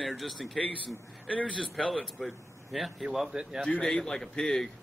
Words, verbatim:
there just in case, and, and it was just pellets, but yeah, he loved it. Yeah, dude ate like a pig.